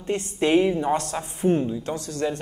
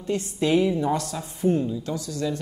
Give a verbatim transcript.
testei nossa a fundo. Então, se vocês quiserem